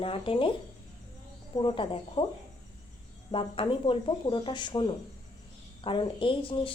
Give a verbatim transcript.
না টেনে পুরোটা দেখো বা আমি বলবো পুরোটা শোনো, কারণ এই জিনিস